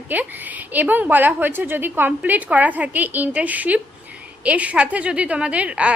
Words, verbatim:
এবং বলা হয়েছে যদি কমপ্লিট করা থাকে ইন্টার্নশিপ এর সাথে যদি তোমাদের